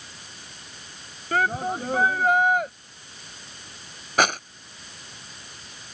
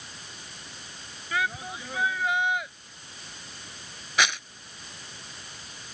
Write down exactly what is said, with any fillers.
Triple